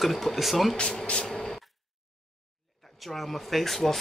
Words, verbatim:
I'm going to put this on. Let that dry on my face whilst